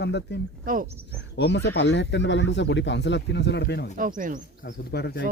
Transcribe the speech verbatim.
කන්දක් තියෙන්නේ. ඔව්. ඔහොම ස පල්ලෙහාට යන බලන්න ස පොඩි පන්සලක් තියෙනවා සලට පේනවද? ඔව් පේනවා. ආ සුදු පාට